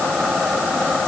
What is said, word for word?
(no speech)